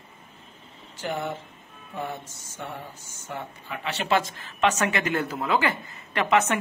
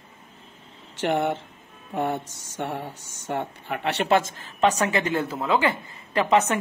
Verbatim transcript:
चार, पाच, सहा, सात, आठ अशा पाच पाच संख्या दिलेल्या तुम्हाला. ओके, त्या पाच संख्या